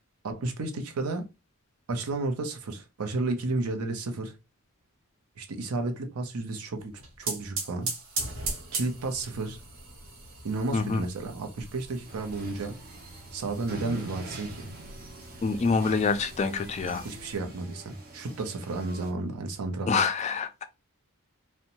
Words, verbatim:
altmış beş dakikada açılan orta sıfır. Başarılı ikili mücadele sıfır. İşte isabetli pas yüzdesi çok çok düşük falan. Kilit pas sıfır. İnanılmaz Hı kötü hı. mesela. altmış beş dakika boyunca sahada neden varsın ki? Immobile gerçekten kötü ya. Hiçbir şey yapmadıysan. Şut da sıfır aynı zamanda. Hani santrafor.